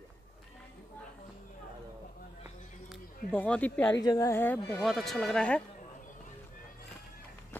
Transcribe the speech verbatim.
बहुत ही प्यारी जगह है, बहुत अच्छा लग रहा है।